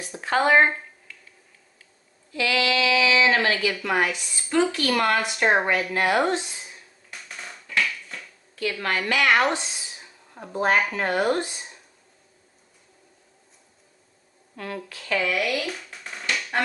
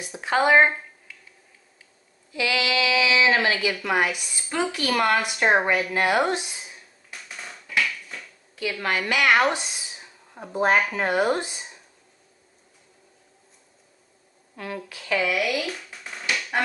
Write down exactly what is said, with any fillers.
Here's the color. And I'm going to give my Spooky Monster a red nose. Give my mouse a black nose. Okay.